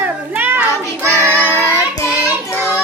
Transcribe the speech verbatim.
Happy birthday to